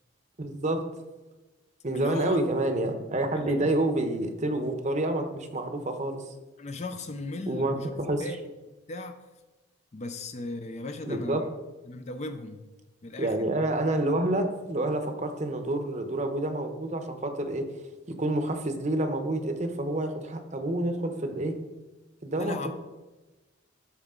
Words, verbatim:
بالظبط. من زمان قوي كمان، يعني اي حد يضايقه بيقتله بطريقه مش معروفه خالص. انا شخص ممل وما وشخص بتلاحظش. بايخ وبتاع، بس آه، يا باشا ده انا بالظبط. انا مدوبهم من الاخر. يعني انا انا لوهله لوهله فكرت ان دور دور ابوه ده موجود عشان خاطر ايه؟ يكون محفز ليه لما ابوه يتقتل، فهو ياخد حق ابوه وندخل في الايه، في الدوامه. تلعب